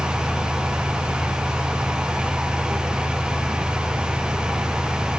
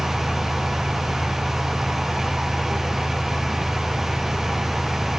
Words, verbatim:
(no speech)